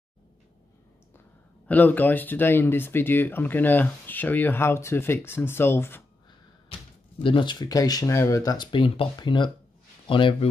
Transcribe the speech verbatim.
Hello guys, today in this video I'm gonna show you how to fix and solve the notification error that's been popping up on every